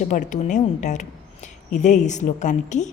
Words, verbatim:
పడుతూనే ఉంటారు. ఇదే ఈ శ్లోకానికి